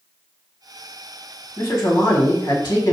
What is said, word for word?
Mister Trelawney had taken